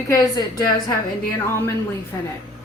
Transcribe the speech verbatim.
because it does have Indian almond leaf in it.